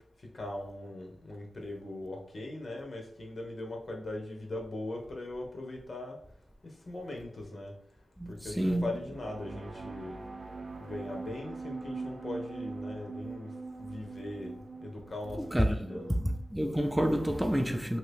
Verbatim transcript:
ficar um, um emprego ok, né? Mas que ainda me deu uma qualidade de vida boa para eu aproveitar esses momentos, né? Porque assim, não vale de nada a gente ganhar bem, sendo que a gente não pode, né, nem viver, educar o nosso Cara, vida. Eu concordo totalmente, afinal.